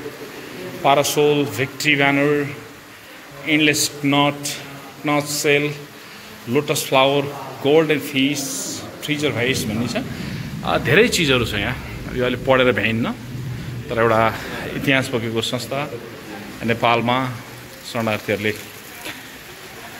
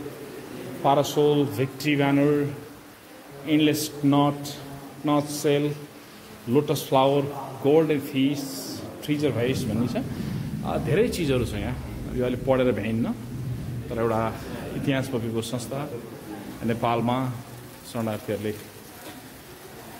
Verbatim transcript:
Parasol, Victory Banner, Endless Knot, Knot Sail, Lotus Flower, Golden Fish, Treasure Vase भन्ने छ। धेरै चिजहरू छ यहाँ, यो अहिले पढेर भ्याइन्न, तर एउटा इतिहास बोकेको संस्था नेपालमा शरणार्थीहरूले